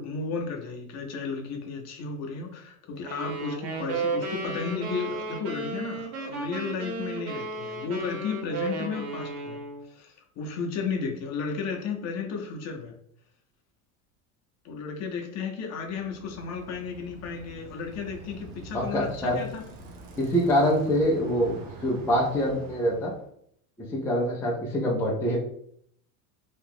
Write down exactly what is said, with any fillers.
Move on कर जाएगी, क्या चाहे लड़की इतनी अच्छी हो, बुरी हो, क्योंकि आप उसकी ख्वाहिशें उसको पता ही नहीं कि देखो लड़कियाँ ना अ, रियल लाइफ में नहीं रहती हैं, वो रहती है प्रेज़ेंट में और पास्ट में, वो फ्यूचर नहीं देखती और लड़के रहते हैं प्रेज़ेंट और फ्यूचर में। तो लड़के देखते हैं कि आगे हम इसको सँभाल पाएँगे कि नहीं पाएँगे और लड़कियाँ देखती हैं कि पीछा तो मेरा अच्छा गया था। इसी कारण से वो जो पास्ट ईयर में नहीं रहता, इसी कारण से शायद किसी का बर्थडे